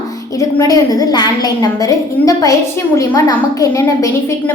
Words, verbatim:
இதுக்கு முன்னாடி வந்தது லேண்ட்லைன் நம்பரு. இந்த பயிற்சி மூலிமா நமக்கு என்னென்ன பெனிஃபிட்னு